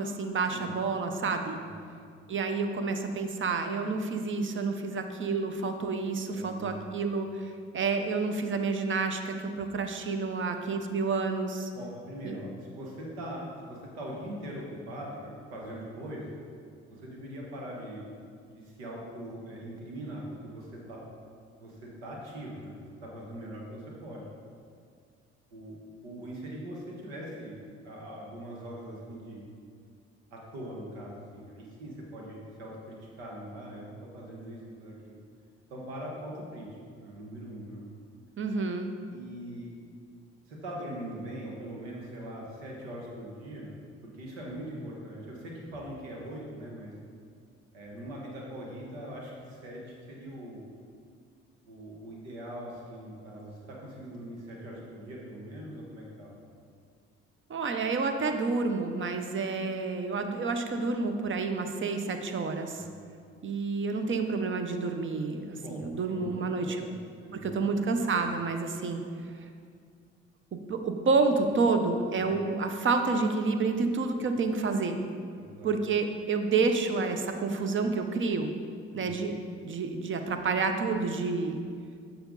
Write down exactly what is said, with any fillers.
assim, baixa a bola, sabe? E aí eu começo a pensar, eu não fiz isso, eu não fiz aquilo, faltou isso, faltou aquilo, é, eu não fiz a minha ginástica que eu procrastino há quinhentos mil anos. Bom, primeiro, E- se você tá se você tá o dia inteiro ocupada e fazendo coisas, você deveria parar de de se auto, eh, incriminar, porque você tá você tá ativa, né, você tá fazendo o melhor que você pode. O o ruim seria que você tivesse a algumas horas, assim, de à toa, no caso, assim, aí sim você pode se autocriticar, né, "Ah, eu não tô fazendo isso, não fiz aquilo". Então para com a autocrítica, né, número um, né. Uhum. E você está dormindo bem, ou pelo menos, sei lá, sete horas por dia? Porque isso é muito importante. Eu sei que falam que é oito, né, mas, eh, numa vida corrida, eu acho que sete seria o o o ideal, assim, no caso. Você está conseguindo dormir sete horas por dia, pelo menos, ou como é que tá? Olha, eu até durmo, mas é, eu, ad- eu acho que eu durmo por aí umas seis, sete horas. E eu não tenho problema de dormir, Que assim, eu bom, que durmo bom. uma noite porque eu tô muito cansada, mas assim, o, p- o ponto todo é o- a falta de equilíbrio entre tudo que eu tenho que fazer. Porque Exatamente. eu deixo essa confusão que eu crio, né, Uhum. de, de, de atrapalhar tudo, de